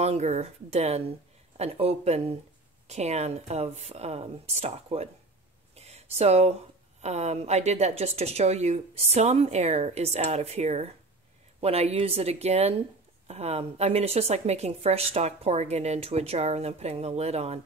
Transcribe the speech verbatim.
longer than an open can of um, stock wood. So um, I did that just to show you some air is out of here. When I use it again, um, I mean, it's just like making fresh stock, pouring it into a jar and then putting the lid on.